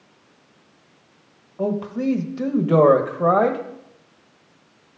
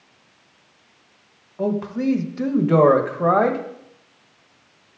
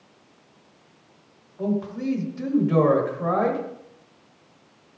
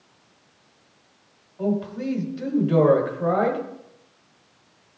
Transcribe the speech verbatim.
"Oh, please do," Dora cried.